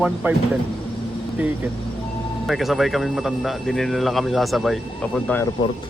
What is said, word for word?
one five ten ticket. May kasabay kami matanda, hindi nila lang kami sasabay papuntang airport.